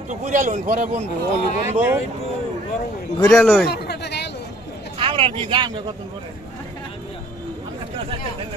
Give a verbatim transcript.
তো ঘুরে লইন পরে বনবো ওলি বনবো ঘুরে লই আমরা কি যাম কত পরে